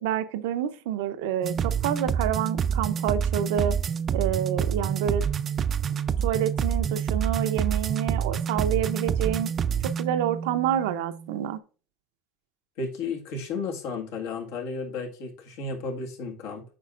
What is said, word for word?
Belki duymuşsundur. Eee, çok fazla karavan kampı açıldı. Eee, yani, böyle, tuvaletini, duşunu, yemeğini o sağlayabileceğin çok güzel ortamlar var aslında. Peki kışın nasıl Antalya? Antalya'da belki kışın yapabilirsin kamp.